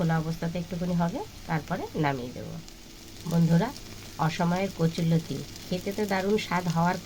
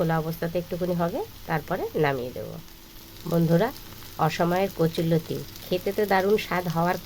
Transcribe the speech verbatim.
খোলা অবস্থাতে একটুখানি হবে, তারপরে নামিয়ে দেব। বন্ধুরা, অসময়ের কচুরলতি খেতে তো দারুণ স্বাদ হওয়ার